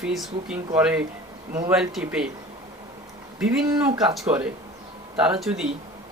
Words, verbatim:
Facebooking করে, mobile টিপে, বিভিন্ন কাজ করে, তারা যদি